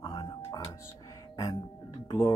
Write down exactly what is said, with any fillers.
on us. And glory